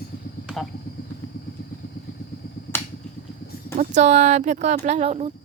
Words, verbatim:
một cho phải coi là lâu đút